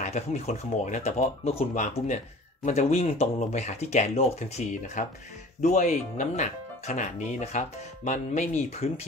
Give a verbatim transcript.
หายไปเพราะมีคนขโมยนะแต่เพราะเมื่อคุณวางปุ๊บเนี่ยมันจะวิ่งตรงลงไปหาที่แกนโลกทันทีนะครับด้วยน้ำหนักขนาดนี้นะครับมันไม่มีพื้นผิว